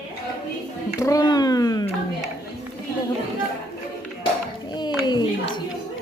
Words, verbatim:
এই